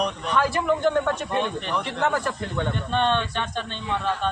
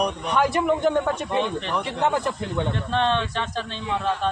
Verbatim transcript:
High jump long jump में बच्चे fail हुए। कितना बच्चा फेल हुआ? जितना चार चार नहीं मार रहा था।